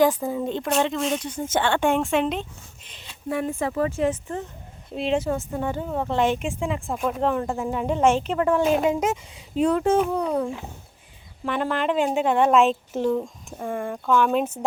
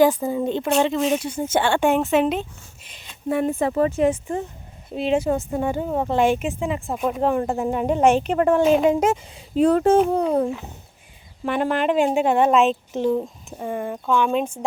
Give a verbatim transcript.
చేస్తానండి. ఇప్పటి వరకు వీడియో చూసిన చాలా థ్యాంక్స్ అండి. నన్ను సపోర్ట్ చేస్తూ వీడియో చూస్తున్నారు. ఒక లైక్ ఇస్తే నాకు సపోర్ట్గా ఉంటుందండి. అంటే లైక్ ఇవ్వడం వల్ల ఏంటంటే యూట్యూబ్ మన మాట వింది కదా, లైక్లు కామెంట్స్